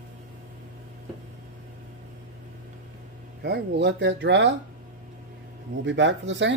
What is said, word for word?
Okay, we'll let that dry, and we'll be back for the sanding.